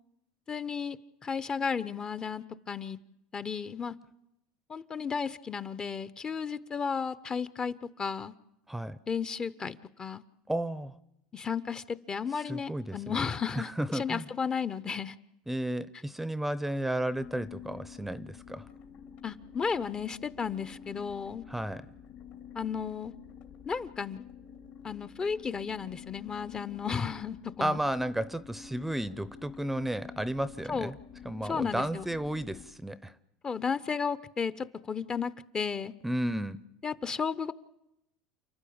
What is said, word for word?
普通に会社帰りに麻雀とかに行ったり、ま、ほんとに大好きなので、休日は大会とかはい。練習会とかああ。に参加してて、あんまりね、すごいであの、すね。一緒に遊ばないので。ええ、一緒に麻雀やられたりとかはしないんですか？あ、前はね、してたんですけど、はい。あの、なんか、あの、雰囲気が嫌なんですよね、麻雀のとこあ、の。まあ、なんかちょっと渋い独特のね、ありますよね。そう、しかも、ま、そうお男なんですよ。性多いですしね。そう、男性が多くて、ちょっと小汚くて、うーん。で、あと勝負ご